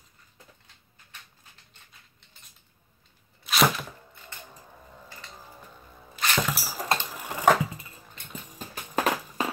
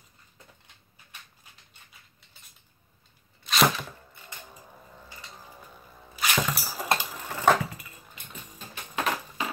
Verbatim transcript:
(no speech)